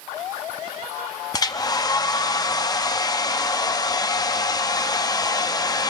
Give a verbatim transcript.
(no speech)